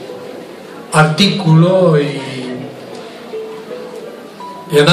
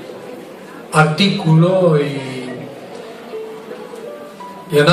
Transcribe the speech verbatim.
artículo y